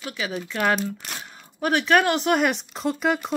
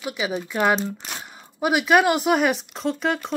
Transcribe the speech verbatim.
Look at the gun. Well, the gun also has Coca-Cola